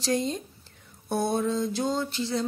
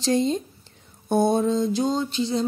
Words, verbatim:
चाहिए और जो चीज़ें